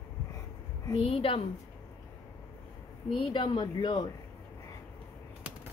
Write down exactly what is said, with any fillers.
मीडम मीडम मधलो